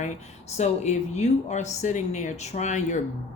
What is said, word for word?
right? So if you are sitting there trying your